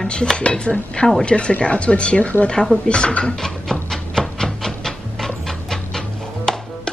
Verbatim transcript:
吃茄子，看我这次给他做茄盒，他会不会喜欢？